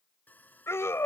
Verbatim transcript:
(no speech)